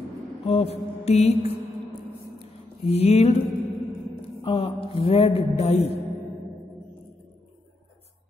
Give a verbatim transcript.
of teak yield a red dye.